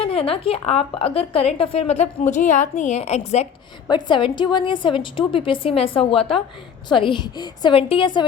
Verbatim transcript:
है ना कि आप अगर करंट अफेयर, मतलब मुझे याद नहीं है एग्जैक्ट, बट सेवेंटी वन या सेवेंटी टू बीपीएससी में ऐसा हुआ था, सॉरी सेवेंटी या